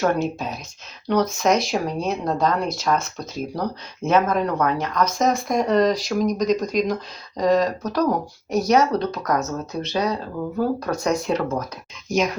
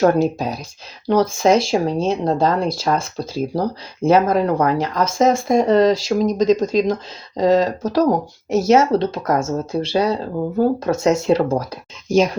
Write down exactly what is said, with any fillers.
чорний перець. Ну, от все, що мені на даний час потрібно для маринування. А все, що мені буде потрібно потім, я буду показувати вже в процесі роботи. Я